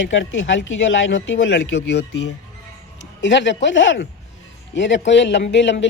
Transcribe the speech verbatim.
करती हल्की जो लाइन होती है वो लड़कियों की होती है। इधर देखो, इधर ये देखो, ये लंबी लंबी